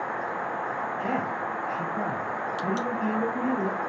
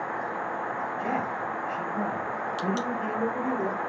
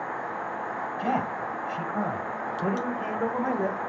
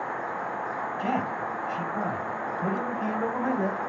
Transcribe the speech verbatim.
Già, cinque anni. Quello che lo volevo